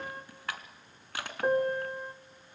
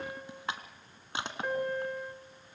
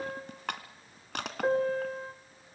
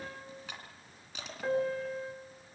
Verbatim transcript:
(no speech)